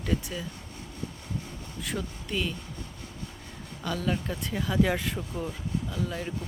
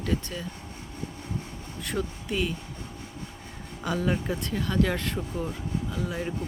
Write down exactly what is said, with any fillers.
উঠেছে। সত্যি আল্লাহর কাছে হাজার শুকর, আল্লাহ এরকম